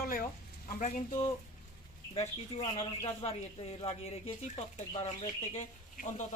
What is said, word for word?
হলেও আমরা কিন্তু বেশ কিছু আনারস গাছ বাড়িয়ে লাগিয়ে রেখেছি। প্রত্যেকবার আমরা থেকে অন্তত